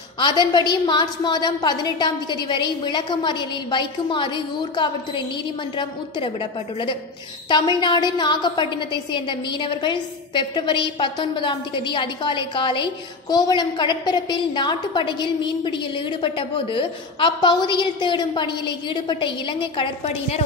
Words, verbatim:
அதன்படி மார்ச் மாதம் பதினெட்டாம் தேதி வரை விளக்கமறியலில் வைக்குமாறு ஊர்காவல்துறை நீதிமன்றம் உத்தரவிடப்பட்டுள்ளது. தமிழ்நாடு நாகப்பட்டினத்தை சேர்ந்த மீனவர்கள் பிப்ரவரி பத்தொன்பதாம் தேதி அதிகாலை காலை கோவளம் கடற்பரப்பில் நாட்டுப்படையில் மீன்பிடியில் ஈடுபட்ட போது அப்பகுதியில் தேடும் பணியில் ஈடுபட்ட இலங்கை கடற்படையினர்